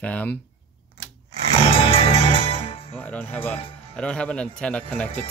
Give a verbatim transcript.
Fam. Oh, I don't have a I don't have an antenna connected